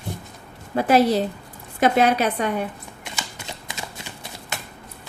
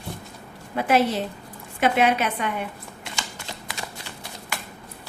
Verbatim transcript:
बताइए इसका प्यार कैसा है।